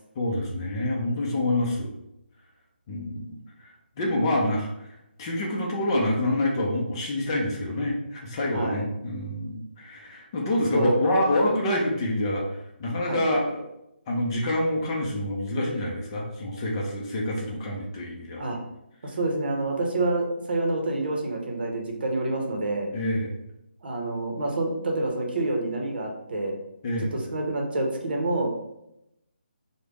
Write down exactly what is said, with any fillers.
そうですね。本当にそう思います。うん、でもまあな、究極のところはなくならないとはもう信じたいんですけどね。最後はね。はい。うん、どうですか、ワ、ワワークライフっていう意味では、なかなはい。かあの時間を管理するのが難しいんじゃないですか。その生活、生活の管理という意味では。あ、そうですね。あの、私は幸いなことに両親が健在で実家におりますので、えあの、まあ、そ、例えばその給与に波があって、え、ちょっとえ少なくなっちゃう月でも、